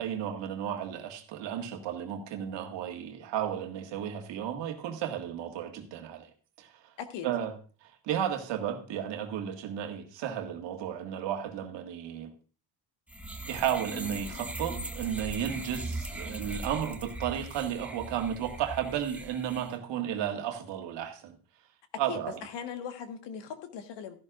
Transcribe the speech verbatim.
أي نوع من أنواع الأشط الأنشطة اللي ممكن إنه هو يحاول إنه يسويها في يومه، يكون سهل الموضوع جدًا عليه. أكيد. فلهذا السبب يعني أقول لِك إنه إيه، سهل الموضوع إن الواحد لمّن ي يحاول إنه يخطط، إنه ينجز الأمر بالطريقة اللي هو كان متوقعها، بل إنما تكون إلى الأفضل والأحسن. هذا أكيد، بس رأيي. أحيانًا الواحد ممكن يخطط لشغلة